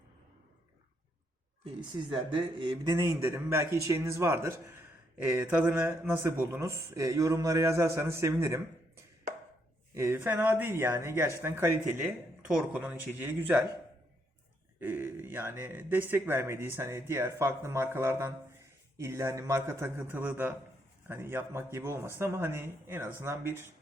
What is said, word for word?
E, sizler de e, bir deneyin derim. Belki içeriğiniz vardır. E, tadını nasıl buldunuz? E, yorumlara yazarsanız sevinirim. E, fena değil yani. Gerçekten kaliteli. Torko'nun içeceği güzel. E, yani destek vermeliyiz. Hani diğer farklı markalardan illa hani marka takıntılı da hani yapmak gibi olmasın ama hani en azından bir